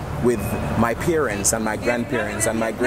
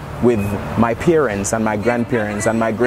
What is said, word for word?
with my parents and my grandparents and my great